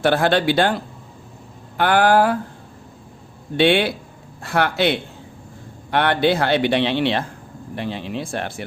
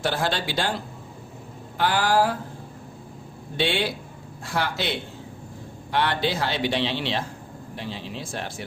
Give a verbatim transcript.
terhadap bidang A D H E. A D H E bidang yang ini ya. Bidang yang ini saya arsir